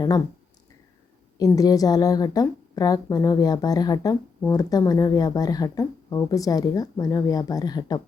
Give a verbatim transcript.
കാരണം ഇന്ദ്രിയജാലഘട്ടം, പ്രാക് മനോവ്യാപാരഘട്ടം, മൂർത്ത മനോവ്യാപാരഘട്ടം, ഔപചാരിക മനോവ്യാപാരഘട്ടം.